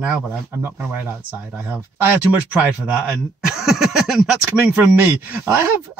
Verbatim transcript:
now, but I'm, I'm not going to wear it outside. I have I have too much pride for that, and, and that's coming from me. I have